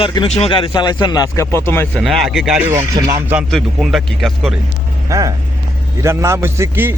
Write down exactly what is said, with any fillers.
আর কোনো সময় গাড়ি চালাইছেন না, আজকে প্রথম আইছেন? হ্যাঁ, আগে গাড়ির অংশের নাম জানতে হইব কোনটা কি কাজ করে। হ্যাঁ, এটার নাম হচ্ছে কি